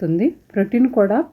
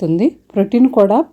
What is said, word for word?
వస్తుంది. ప్రోటీన్ కూడా